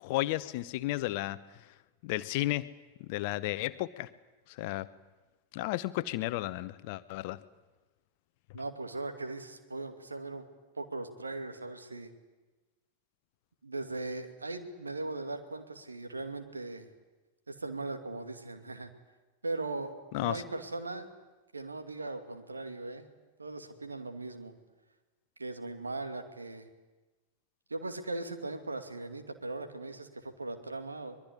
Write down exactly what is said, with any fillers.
joyas insignias de la, del cine, de la de época. O sea, no, es un cochinero la, la verdad. No, pues ahora que dices, voy a empezar a ver un poco los trailers, a ver si desde ahí me debo de dar cuenta si realmente es tan mala como dicen. Pero no hay persona que no diga lo contrario, ¿eh? Todos opinan lo mismo, que es muy mala, que... Yo pensé que había sido también por la Sirenita, pero ahora que me dices que fue por la trama,